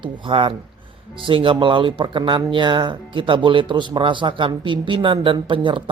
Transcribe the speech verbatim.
Tuhan, sehingga melalui perkenannya kita boleh terus merasakan pimpinan dan penyertaan